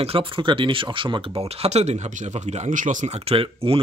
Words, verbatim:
Ein Knopfdrücker, den ich auch schon mal gebaut hatte, den habe ich einfach wieder angeschlossen, aktuell ohne